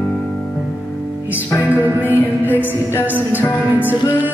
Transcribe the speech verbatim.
He sprinkled me in pixie dust and told me to believe.